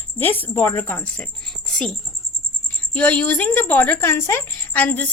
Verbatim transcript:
this border concept. See, you are using the border concept and this